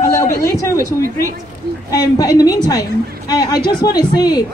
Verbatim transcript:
a little bit later, which will be great. Um, but in the meantime, uh, I just want to say